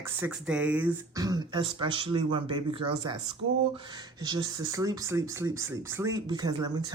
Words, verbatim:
six days, especially when baby girl's at school, is just to sleep, sleep, sleep, sleep, sleep, because let me tell